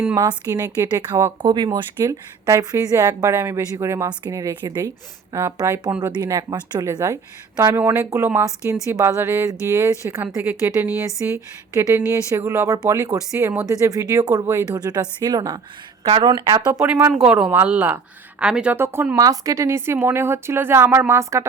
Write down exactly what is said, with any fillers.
মাছ কিনে কেটে খাওয়া খুবই মুশকিল, তাই ফ্রিজে একবারে আমি বেশি করে মাছ কিনে রেখে দেই, প্রায় পনেরো দিন এক মাস চলে যায়। তো আমি অনেকগুলো মাছ কিনছি বাজারে গিয়ে, সেখান থেকে কেটে নিয়েছি, কেটে নিয়ে সেগুলো আবার পলি করছি। এর মধ্যে যে ভিডিও করব এই ধৈর্যটা ছিল না, কারণ এত পরিমাণ গরম। আল্লাহ, আমি যতক্ষণ মাছ কেটে নিছি মনে হচ্ছিল যে আমার মাছ কাটা